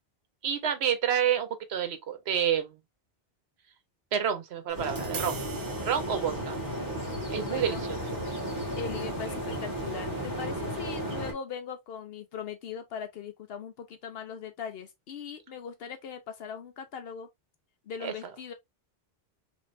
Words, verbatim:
Y también trae un poquito de licor, de de ron, se me fue la palabra, de ron, ron o vodka. Es muy delicioso. Eli, me parece espectacular. ¿Te parece si luego vengo con mi prometido para que discutamos un poquito más los detalles? Y me gustaría que me pasaras un catálogo de los Esa. vestidos